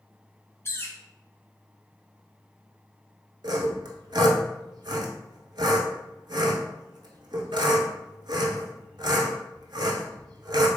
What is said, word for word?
(no speech)